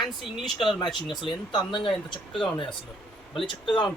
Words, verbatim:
Fancy English colour matching. అసలు ఎంత అందంగా ఎంత చక్కగా ఉన్నాయి, అసలు భలే చక్కగా